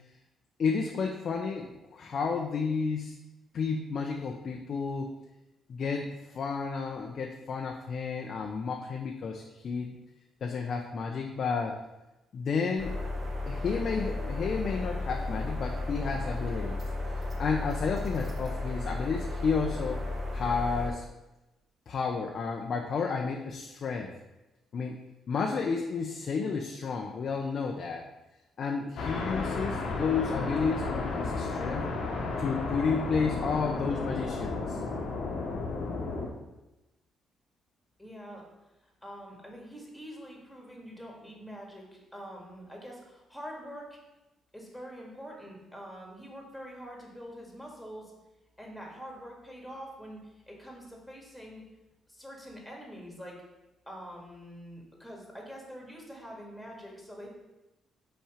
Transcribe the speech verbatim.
It is quite funny how these pe- magical people get fun of, get fun of him and mock him because he doesn't have magic, but then he may he may not have magic, but he has abilities. And aside of his, of his abilities, he also has power. Uh, by power, I mean strength. I mean, Mazda is insanely strong. We all know that. And he uses those abilities and his strength to put in place all those magicians. Yeah, um, I mean, he's easily proving you don't need magic. Um, I guess hard work is very important. Um, he worked very hard to build his muscles, and that hard work paid off when it comes to facing certain enemies. Like, um, because I guess they're used to having magic, so they